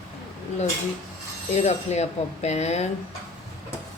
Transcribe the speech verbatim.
ਲਓ ਜੀ, ਇਹ ਰੱਖ ਲਿਆ ਆਪਾਂ ਪੈਨ।